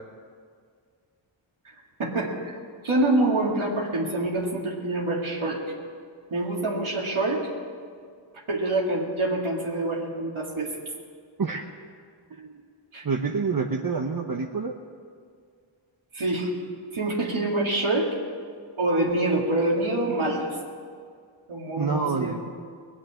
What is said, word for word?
Suena muy buen plan porque mis amigas siempre quieren ver Shrek. Me gusta mucho Shrek, pero ya, que- ya me cansé de verlo tantas veces. Repiten y repiten la misma película. Sí, siempre quieren ver Shrek o de miedo, pero de miedo malas. Como, no No, sé,